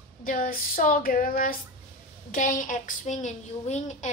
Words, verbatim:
The Saw Guerrillas gained X-Wing and U-Wing, and